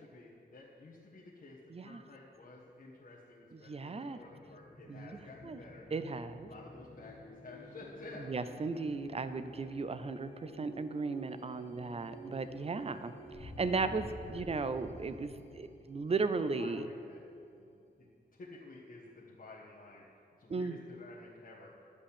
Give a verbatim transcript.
That used to be the case, the Yes. prototype was interesting, especially in Yes. one part. It has gotten Yes. better. It A has. lot of those factories have shut down. Yes, indeed. I would give you a hundred percent agreement on that, but yeah. And that was, you know, it was i The literally hardware that it typically is the dividing line. It's the weirdest Mm. dynamic ever.